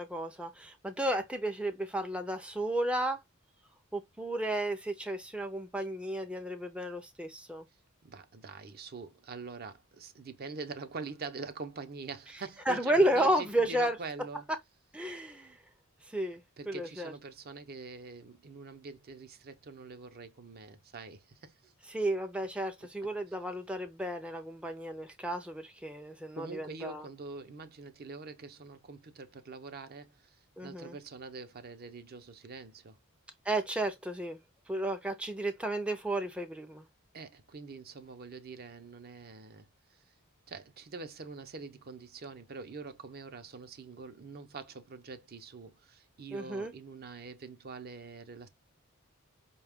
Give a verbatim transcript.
cosa. Ma tu a te piacerebbe farla da sola, oppure se c'avessi una compagnia ti andrebbe bene lo stesso? Ma dai su, allora s dipende dalla qualità della compagnia. Cioè Quello è oggi ti ovvio, dirò certo. quello. Sì, Perché quello ci sono certo. persone che in un ambiente ristretto non le vorrei con me, sai? Sì, vabbè certo, sicuro è da valutare bene la compagnia nel caso perché se no Comunque io diventa quando immaginati le ore che sono al computer per lavorare, l'altra mh-mh. persona deve fare religioso silenzio. Eh certo sì, poi lo cacci direttamente fuori fai prima. Eh, quindi insomma voglio dire non è cioè ci deve essere una serie di condizioni, però io ora come ora sono single, non faccio progetti su io Mh-mh. in una eventuale rela